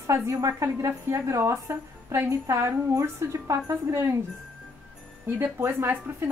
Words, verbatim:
fazia uma caligrafia grossa para imitar um urso de patas grandes. E depois, mais pro final